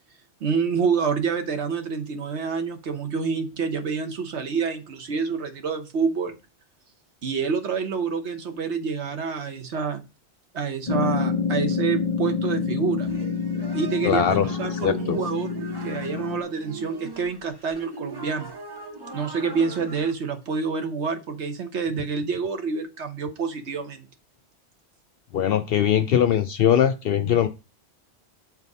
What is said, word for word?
Un jugador ya veterano de treinta y nueve años que muchos hinchas ya pedían su salida, inclusive su retiro del fútbol. Y él otra vez logró que Enzo Pérez llegara a, esa, a, esa, a ese puesto de figura. Y te quería claro, preguntar por un jugador que ha llamado la atención, que es Kevin Castaño, el colombiano. No sé qué piensas de él, si lo has podido ver jugar, porque dicen que desde que él llegó, River cambió positivamente. Bueno, qué bien que lo mencionas, qué bien que lo